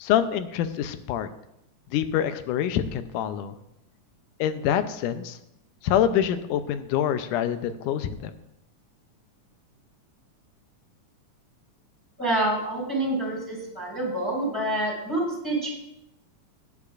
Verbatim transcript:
Some interest is sparked, deeper exploration can follow. In that sense, television opened doors rather than closing them. Well, opening doors is valuable, but books teach